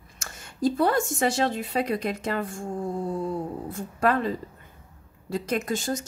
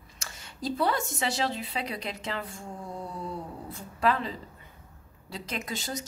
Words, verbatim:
Il pourrait aussi s'agir du fait que quelqu'un vous, vous parle de quelque chose